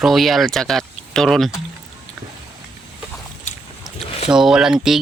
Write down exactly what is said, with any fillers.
royal tsaka turon. So walang tig